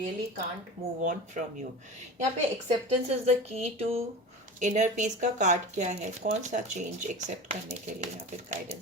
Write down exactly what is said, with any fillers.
really can't move on from you. यहाँ पे acceptance is the key to inner peace का card क्या है, कौन सा चेंज एक्सेप्ट करने के लिए यहाँ पे गाइडेंस